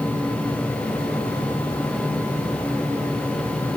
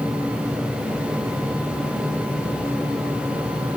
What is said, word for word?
(no speech)